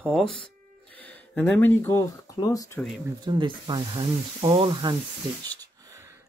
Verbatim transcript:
pause. And then when you go close to it, we've done this by hand, all hand stitched.